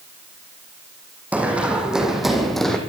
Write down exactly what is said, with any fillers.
(no speech)